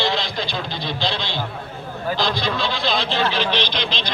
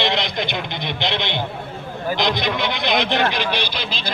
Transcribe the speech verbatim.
रास्ता छोड़ दीजिए। भाई आप सब लोगों से हाथ जोड़ कर रिक्वेस्ट है बीच